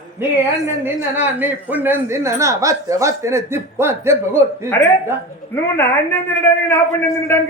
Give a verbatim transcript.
नी నిన్న నీ పుణ్యం తిన్నా వత్తే వత్తేనే దిప్ప దెబ్బ కొట్టి అరే నువ్వు నాణ్యం తినడానికి నా పుణ్యం తినడానికి